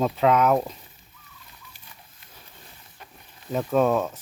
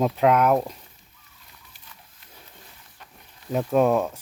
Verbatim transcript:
มะพร้าวแล้วก็